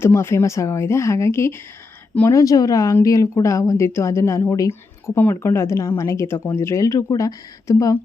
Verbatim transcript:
ತುಂಬ ಫೇಮಸ್ ಆಗೋಗಿದೆ. ಹಾಗಾಗಿ ಮನೋಜ್ ಅವರ ಅಂಗಡಿಯಲ್ಲೂ ಕೂಡ ಒಂದಿತ್ತು, ಅದನ್ನು ನೋಡಿ ಕೋಪ ಮಾಡಿಕೊಂಡು ಅದನ್ನು ಮನೆಗೆ ತೊಗೊಂಡಿದ್ರು. ಎಲ್ಲರೂ ಕೂಡ ತುಂಬ